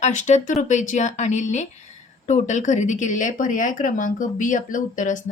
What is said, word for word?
अठ्ठ्याहत्तर रुपयाची अनिलने टोटल खरेदी केलेली आहे. पर्याय क्रमांक बी आपलं उत्तर असणार.